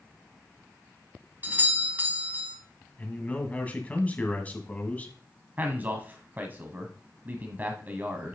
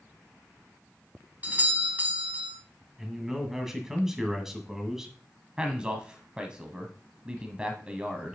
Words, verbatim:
And you know how she comes here, I suppose. Hands off, cried Silver, leaping back a yard.